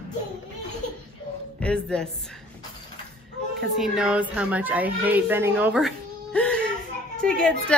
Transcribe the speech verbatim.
is this. Because he knows how much I hate bending over to get stuff.